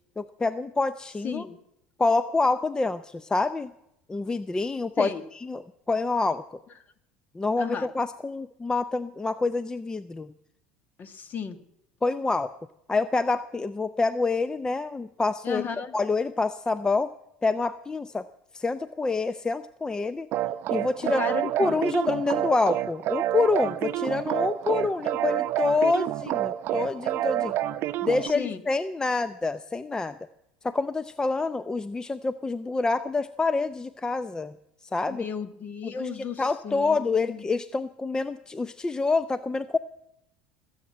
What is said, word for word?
Eu pego um potinho, Sim. coloco o álcool dentro, sabe? Um vidrinho, um Sei. potinho, ponho álcool. Normalmente eu Aham. faço com uma, tam- uma coisa de vidro. Sim. Põe um álcool. Aí eu pego, a pi- vou, pego ele, né? Passo ele, Aham. molho ele, passo sabão, pego uma pinça, sento com ele, sento com ele e vou tirando um Claro. por um e jogando dentro do álcool. Um por um, vou tirando um por um, limpo ele todinho, todinho, todinho. Deixa ele Sim. sem nada, sem nada. Só como eu tô te falando, os bichos entram pros buracos das paredes de casa, sabe? Meu O do Deus do quintal céu. todo, ele- eles estão comendo ti- os tijolos, tá comendo